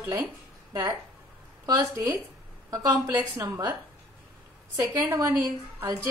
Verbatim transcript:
outline that first is a complex number, second one is algebra.